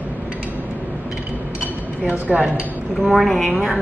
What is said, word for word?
Feels good. Good morning.